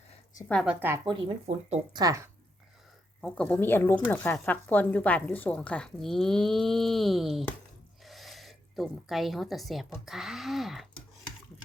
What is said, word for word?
สภาพอากาศพอดีมันฝนตกค่ะเขากับบ่มีอารมณ์หรอกค่ะพักผ่อนอยู่บ้านอยู่สวนค่ะนี่ตุ่มไก่เขาจะแสบปะค่ะ